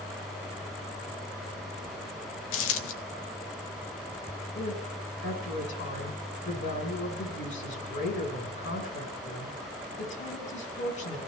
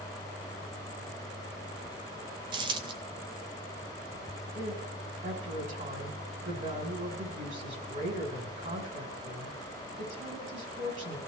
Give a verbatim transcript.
If, after a time, the value of the use is greater than the contract fee, the tenant is fortunate